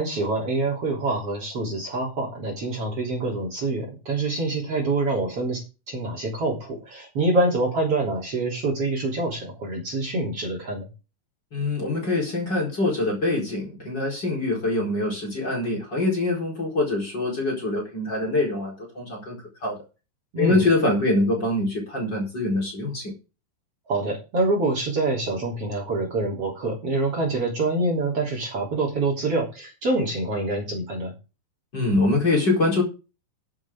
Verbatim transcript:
喜欢 A I 绘画和数字插画，那经常推荐各种资源，但是信息太多，让我分不清哪些靠谱。你一般怎么判断哪些数字艺术教程或者资讯值得看呢？嗯，我们可以先看作者的背景、平台信誉和有没有实际案例，行业经验丰富，或者说这个主流平台的内容啊，都通常更可靠的。评论区嗯，的反馈也能够帮你去判断资源的实用性。好的。那如果是在小众平台或者个人博客，内容看起来专业呢，但是查不到太多资料，这种情况应该怎么判断？嗯，我们可以去关注